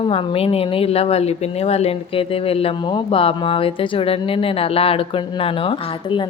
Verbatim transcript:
Mummy నేను ఇలా వల్లి పిన్ని వాళ్ళ ఇంటికి అయితే వెళ్ళాము. బా మావైతే చూడండి నేను అలా ఆడుకుంటున్నాను. ఆటలు